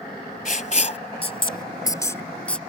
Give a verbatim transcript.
(no speech)